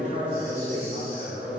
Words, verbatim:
You're right, but it's just not that relevant.